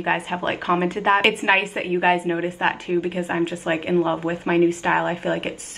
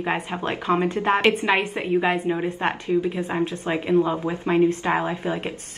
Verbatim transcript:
You guys have like commented that. It's nice that you guys notice that too, because I'm just like in love with my new style. I feel like it's